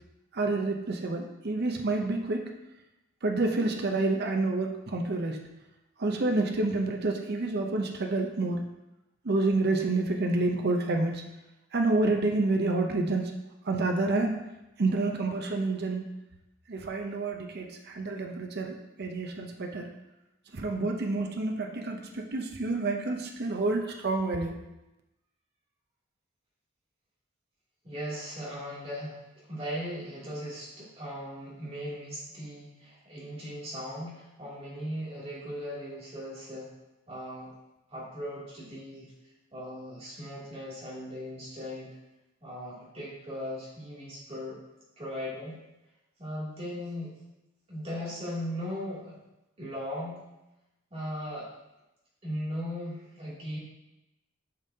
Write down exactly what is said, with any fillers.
are irreplaceable. E Vs might be quick, but they feel sterile and over computerized. Also, in extreme temperatures, E Vs often struggle more, losing range significantly in cold climates and overheating in very hot regions. On the other hand, internal combustion engine refined over decades handle temperature variations better. So, from both emotional and practical perspectives, fuel vehicles still hold strong value. Yes, and uh, while exhaust um, may miss the engine sound, uh, many regular users uh, uh, approach the uh, smoothness and the instant uh, tech uh, E Vs pro- provided. Uh, then there's uh, no long, uh, no uh, gate